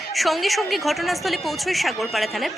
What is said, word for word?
সঙ্গে সঙ্গে ঘটনাস্থলে পৌঁছয় সাগরপাড়া থানার